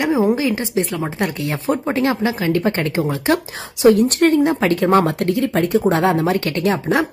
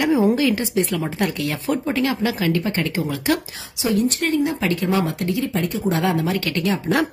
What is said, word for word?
எல்லாமே உங்க இன்ட்ரெஸ்ட் பேஸ்ல மட்டும் தான் இருக்கு. எஃபோர்ட் போட்டீங்க அப்படின்னா கண்டிப்பா கிடைக்கும் உங்களுக்கு. சோ இன்ஜினியரிங் தான் படிக்கணுமா, மத்த டிகிரி படிக்க கூடாதா அந்த மாதிரி கேட்டீங்க அப்படின்னா